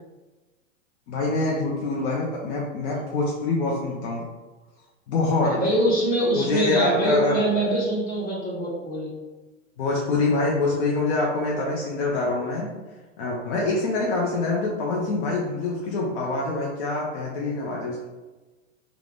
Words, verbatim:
भाई मैं झूठ क्यों बोलूं भाई, मैं मैं मैं भोजपुरी बहुत सुनता हूँ, अरे बहुत। भाई उसमें मुझे उसमें क्या है भाई, आपका अगर मैं मैं भी सुनता हूँ फिर तो भोजपुरी। भोजपुरी भाई, भोजपुरी का मुझे आपको मैं तब एक सिंगर बता रहा हूँ मैं। अ, मैं एक सिंगर है, काफी सिंगर है, मुझे पवन सिंह भाई, मुझे उसकी जो आवाज है भाई, क्या बेहतरीन आवाज है उसकी।